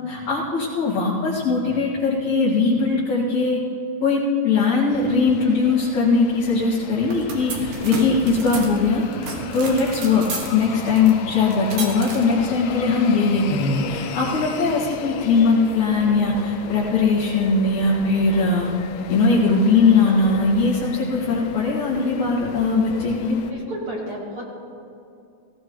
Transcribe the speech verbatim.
आप उसको वापस मोटिवेट करके, रीबिल्ड करके कोई प्लान रीइंट्रोड्यूस करने की सजेस्ट करेंगी कि देखिए इस बार हो गया, तो लेट्स वर्क, नेक्स्ट टाइम शायद बेटर होगा, तो नेक्स्ट टाइम के लिए हम ये ये करेंगे। आपको लगता है ऐसे कोई थ्री मंथ प्लान या प्रेपरेशन या फिर यू नो एक रूटीन लाना, ये सबसे कोई फ़र्क पड़ेगा अगली बार अ, बच्चे के लिए? बिल्कुल पड़ता है बहुत।